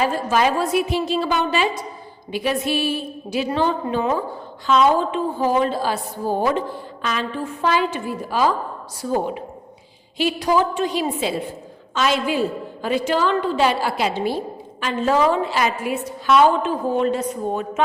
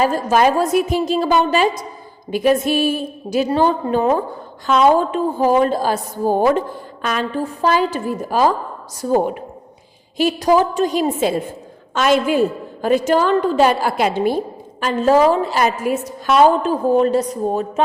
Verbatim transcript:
Why was he thinking about that? Because he did not know how to hold a sword and to fight with a sword. He thought to himself, I will return to that academy and learn at least how to hold a sword